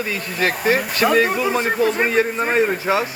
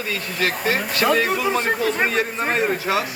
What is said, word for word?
değişecekti. Şimdi egzoz manifoldunu yerinden ayıracağız.